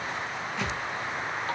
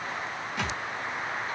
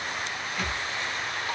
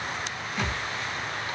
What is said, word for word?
(no speech)